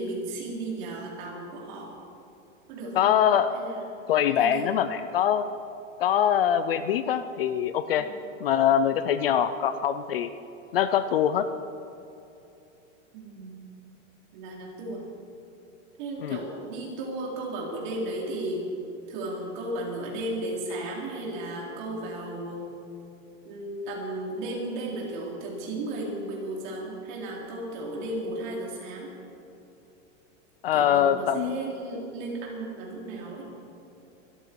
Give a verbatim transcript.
Mình xin đi nhờ tàu của họ, có được không? Có, Hay là tùy bạn, nếu mà bạn có có ờ, quen biết á thì ok, mà mình có thể nhờ, còn không thì nó có tour hết. ừm, là là tour. Thế Ừ. kiểu đi tour câu vào buổi đêm đấy thì thường câu vào nửa đêm đến sáng hay là câu vào ừm, tầm đêm đêm là kiểu tầm chín mười mười một giờ thôi hay là câu kiểu đêm một hai giờ sáng, kiểu Ờ, mình sẽ tầm lên ăn vào lúc nào ấy.